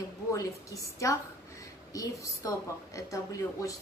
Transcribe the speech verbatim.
боли в кистях и в стопах. Это были очень